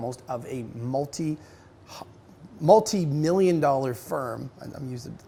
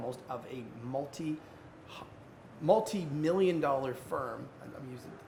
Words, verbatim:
of a multi multi-million dollar firm. I'm using